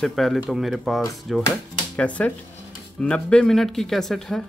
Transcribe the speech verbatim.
सबसे पहले तो मेरे पास जो है कैसेट नब्बे मिनट की कैसेट है,